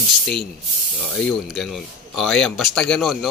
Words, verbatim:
stain. O, ayun, ganun. O, ayan, basta ganun, no?